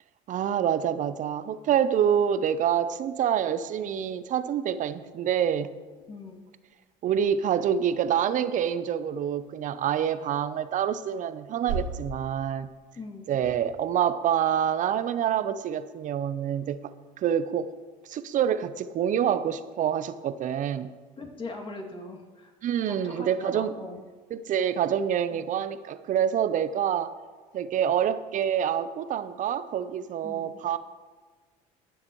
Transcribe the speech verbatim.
아 맞아, 맞아. 호텔도 내가 진짜 열심히 찾은 데가 있는데 음 우리 가족이 그 나는 개인적으로 그냥 아예 방을 따로 쓰면은 편하겠지만 음. 이제 엄마 아빠나 할머니 할아버지 같은 경우는 이제 가 그 고 숙소를 같이 공유하고 싶어 하셨거든. 그치, 아무래도 음 이제 적적하니까. 가족 어. 그치. 가족 여행이고 하니까. 그래서 내가 되게 어렵게 아고다인가 거기서 방 음.